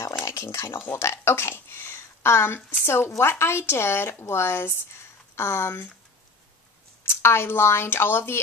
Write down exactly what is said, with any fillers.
That way I can kind of hold it. Okay, um, so what I did was um, I lined all of the